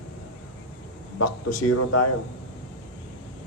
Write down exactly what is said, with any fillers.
Back to zero tayo.